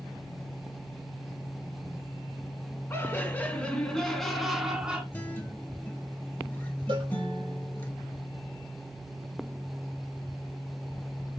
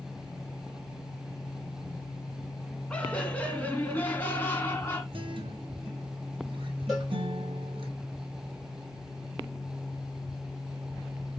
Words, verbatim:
(no speech)